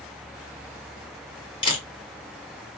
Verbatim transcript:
(no speech)